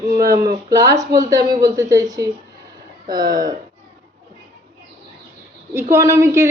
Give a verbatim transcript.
class বলতে আমি বলতে চাইছি ইকোনমিকের